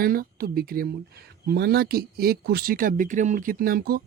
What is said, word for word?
है ना, तो बिक्री मूल्य। माना कि एक कुर्सी का बिक्री मूल्य कितना हमको